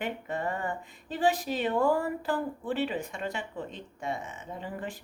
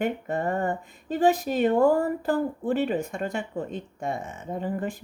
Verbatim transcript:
될까? 이것이 온통 우리를 사로잡고 있다라는 것입니다.